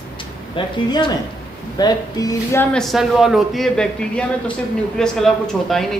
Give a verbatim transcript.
Bacteria में bacteria में cell wall होती है। बैक्टीरिया में तो सिर्फ न्यूक्लियस के अलावा कुछ होता ही नहीं।